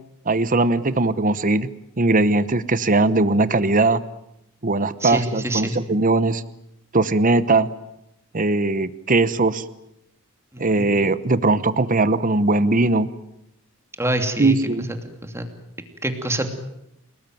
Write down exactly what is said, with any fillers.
Ahí solamente como que conseguir ingredientes que sean de buena calidad, buenas Sí, sí, pastas, buenos sí. champiñones, tocineta, eh, quesos, Ujú. eh, de pronto acompañarlo con un buen vino. Ay, Y sí, qué sí, cosa, qué cosa, qué cosa